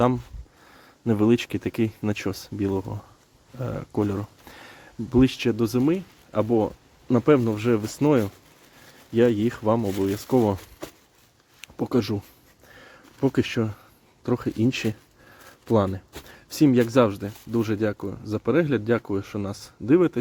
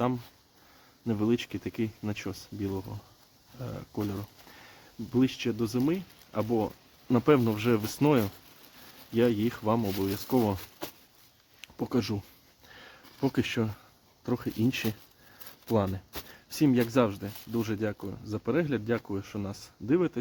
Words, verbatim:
Там невеличкий такий начос білого е, кольору. Ближче до зими, або, напевно, вже весною, я їх вам обов'язково покажу. Поки що трохи інші плани. Всім, як завжди, дуже дякую за перегляд, дякую, що нас дивитесь.